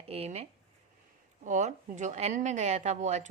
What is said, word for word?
ए में, और जो एन में गया था वो आ